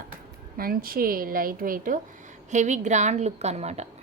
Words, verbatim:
మంచి light weight heavy grand look అనమాట.